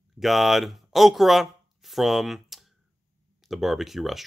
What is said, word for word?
got okra from the barbecue restaurant.